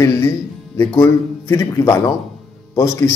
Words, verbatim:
lit l'école Philippe Rivalan parce que